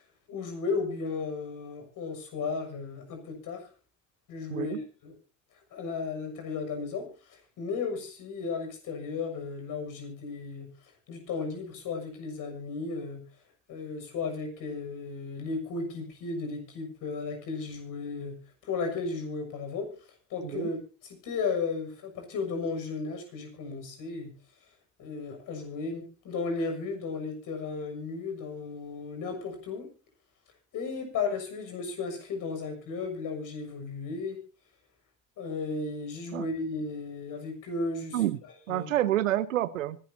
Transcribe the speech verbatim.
ou jouer, ou bien euh, en soir, euh, un peu tard, je Oui. jouais euh, à la- à l'intérieur de la maison, mais aussi à l'extérieur, euh, là où j'ai des- du temps libre, soit avec les amis, euh, euh, soit avec euh, les coéquipiers de l'équipe à laquelle j'ai joué, pour laquelle j'ai joué auparavant. Donc, Oui. euh, c'était euh, à partir de mon jeune âge que j'ai commencé euh, à jouer dans les rues, dans les terrains nus, dans n'importe où. Et par la suite, je me suis inscrit dans un club là où j'ai évolué. Euh, j'ai Ah, joué avec eux. Je suis, ah, ah, tu as évolué dans un club, hein.